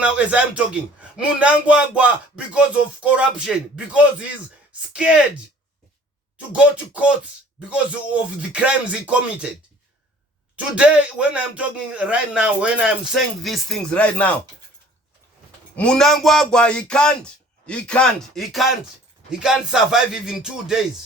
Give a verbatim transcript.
now as I'm talking. Mnangagwa, because of corruption, because he's scared to go to court because of the crimes he committed. Today, when I'm talking right now, when I'm saying these things right now, Mnangagwa, he can't, he can't, he can't, he can't survive even two days.